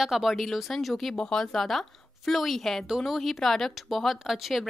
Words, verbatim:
का body lotion जो कि बहुत ज़्यादा फ्लोई है। दोनों ही प्रोडक्ट बहुत अच्छे